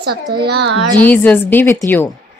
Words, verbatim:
of the Lord. Jesus be with you.